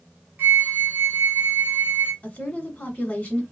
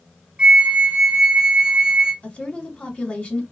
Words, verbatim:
A third of the population